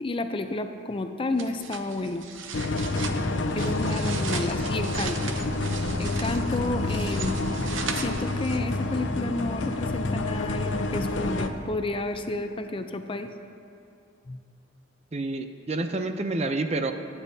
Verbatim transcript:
y la película como tal no estaba buena. Es una de las novelas. Y Encanto. Encanto, eh, siento que esa película no representa nada de lo que es Colombia. Podría haber sido de cualquier otro país. Sí, yo honestamente me la vi, pero